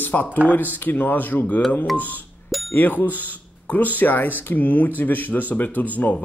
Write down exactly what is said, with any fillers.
fatores que nós julgamos erros cruciais que muitos investidores, sobretudo os novatos,